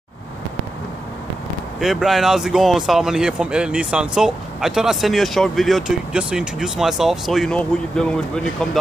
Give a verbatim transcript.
Hey Brian, how's it going? Salman here from L Nissan. So I thought I'd send you a short video to just to introduce myself so you know who you're dealing with when you come down.